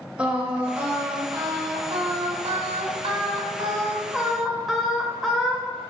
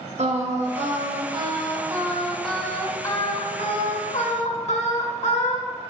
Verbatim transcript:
(no speech)